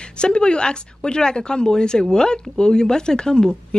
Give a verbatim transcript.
Some people you ask, would you like a combo? And they say, what? Well, what's a combo?